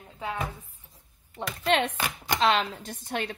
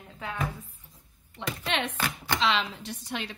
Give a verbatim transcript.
bags like this, um, just to tell you the